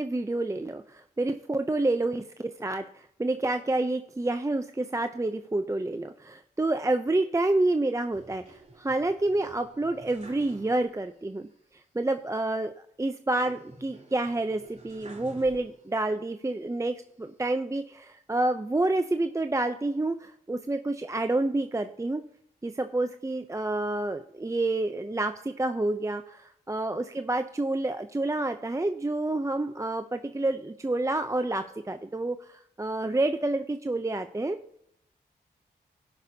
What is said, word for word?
Video ले लो, मेरी photo ले लो इसके साथ, मैंने क्या क्या ये किया है उसके साथ मेरी फ़ोटो ले लो। तो एवरी टाइम ये मेरा होता है। हालांकि मैं अपलोड एवरी ईयर करती हूँ, मतलब अ, इस बार की क्या है रेसिपी वो मैंने डाल दी, फिर नेक्स्ट टाइम भी अ, वो रेसिपी तो डालती हूँ, उसमें कुछ ऐड ऑन भी करती हूँ कि सपोज़ कि अ, ये लापसी का हो गया। अ, उसके बाद चोल चोला आता है जो हम अ, पर्टिकुलर चोला और लापसी खाते हैं, तो वो अ, रेड कलर के चोले आते हैं,